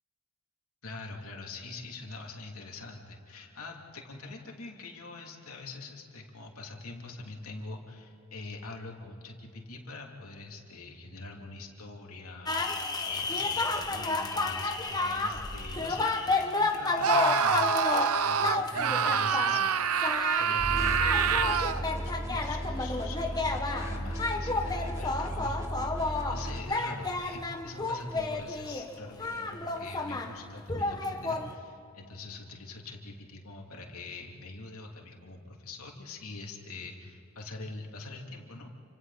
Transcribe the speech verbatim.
Claro, claro, sí, sí, suena bastante interesante. Ah, te contaré también que yo, este, a veces, este, como pasatiempos también tengo, eh, hablo con ChatGPT para poder, este, generar alguna historia, eh, alguna pregunta sobre, este, no sé, alguna situación que me haya pasado, por lo que me, me genera una, no sé, algún pasatiempos, claro, que, que me gusta practicar. Entonces utilizo ChatGPT como para que me ayude o también como un profesor y así este pasar el pasar el tiempo, ¿no?